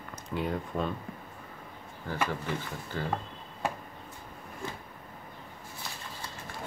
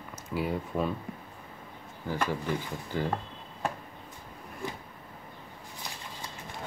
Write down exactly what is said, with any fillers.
ये है फ़ोन, जैसे आप देख सकते हैं।